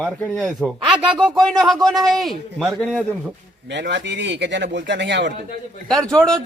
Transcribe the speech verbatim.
મારકણિયા છો આ ગાગો કોઈનો હગો નહીં મારકણિયા જેમ છો મેનવાતી રી કે જેને બોલતા નહીં આવડતું તાર છોડો